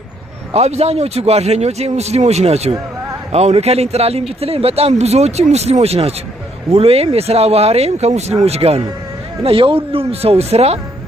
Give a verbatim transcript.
አብዛኞቹ ጓደኞቼ ሙስሊሞች ናቸው አሁን ከሌን ጥራሊም ብትለኝ በጣም ብዙዎቹ ሙስሊሞች ናቸው ውሎዬም የሥራ ባህሪዬም ከሙስሊሞች ጋር ነው እና የሁሉም ሰው ስራ